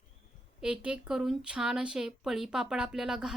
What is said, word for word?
एक एक करून छान असे पळीपापड आपल्याला घाल